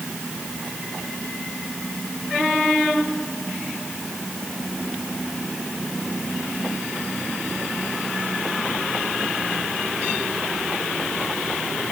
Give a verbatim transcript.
(no speech)